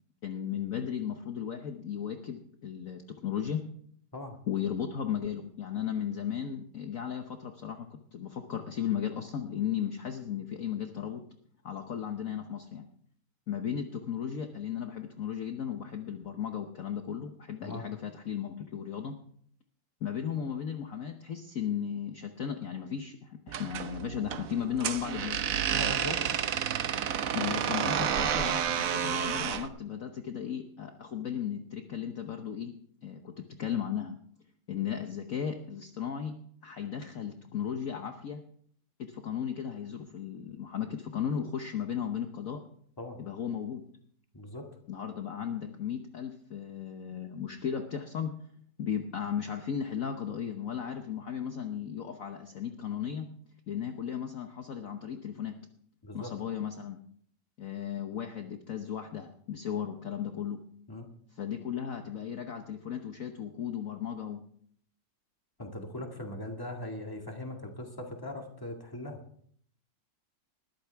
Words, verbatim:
كان من بدري المفروض الواحد يواكب التكنولوجيا طبعا. ويربطها بمجاله. يعني انا من زمان جه عليا فتره بصراحه كنت بفكر اسيب المجال اصلا، لاني مش حاسس ان في اي مجال ترابط على الاقل عندنا هنا في مصر يعني ما بين التكنولوجيا، لان انا بحب التكنولوجيا جدا وبحب البرمجه والكلام ده كله، بحب اي حاجه اه. فيها تحليل منطقي ورياضه. ما بينهم وما بين المحاماه تحس ان شتانه، يعني ما فيش. احنا إحنا يا باشا ده احنا في ما بيننا وبين بعض بيوت. لما عملت بدات كده ايه اخد بالي من التريكه اللي انت برضو ايه آه، كنت بتتكلم عنها، ان لا الذكاء الاصطناعي هيدخل التكنولوجيا عافيه كتف قانوني كده، هيزرق في المحاماه كتف قانوني ويخش ما بينها وبين القضاء، طبعا. يبقى هو موجود. بالظبط. النهارده بقى عندك مئة ألف آه، مشكلة بتحصل، بيبقى مش عارفين نحلها قضائيا، ولا عارف المحامي مثلا يقف على أسانيد قانونية، لأنها كلها مثلا حصلت عن طريق التليفونات. بالظبط. نصبايا مثلا، آه، واحد ابتز واحدة بصور والكلام ده كله. مم. فدي كلها هتبقى ايه راجعة لتليفونات وشات وكود وبرمجة و... فانت دخولك في المجال ده هي... هيفهمك القصه فتعرف ت- تحلها.